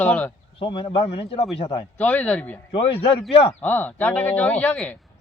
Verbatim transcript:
સો મહિના બાર મહિના કેટલા પૈસા થાય? ચોવીસ હજાર રૂપિયા. ચોવીસ હજાર રૂપિયા? હા, ચાર ટકા ચોવીસ હજાર કે